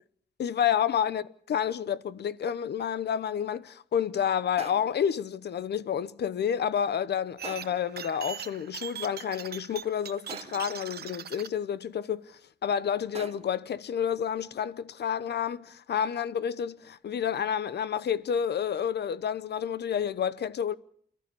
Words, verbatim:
Ich war ja auch mal in der Dominikanischen Republik äh, mit meinem damaligen Mann und da war ja auch eine ähnliche Situation, also nicht bei uns per se, aber äh, dann, äh, weil wir da auch schon geschult waren, keinen irgendwie Schmuck oder sowas zu tragen, also ich bin jetzt eh nicht der, so der Typ dafür, aber Leute, die dann so Goldkettchen oder so am Strand getragen haben, haben dann berichtet, wie dann einer mit einer Machete äh, oder dann so nach dem Motto, ja hier Goldkette